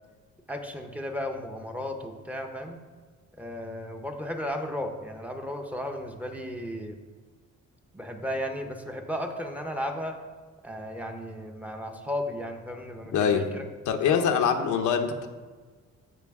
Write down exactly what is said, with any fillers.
اكشن كده بقى ومغامرات وبتاع، فاهم؟ آه وبرضه بحب الالعاب الرعب، يعني العاب الرعب بصراحه بالنسبه لي بحبها يعني، بس بحبها اكتر ان انا العبها آه يعني مع مع اصحابي يعني، فاهم؟ نبقى متجمعين ايوه. كده طب ايه مثلا العاب الاونلاين انت